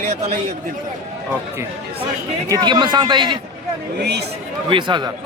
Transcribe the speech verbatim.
Okay किती किंमत सांगता याची? वीस वीस हजार